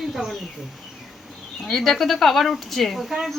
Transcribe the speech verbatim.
এই দেখো দেখো আবার উঠছে।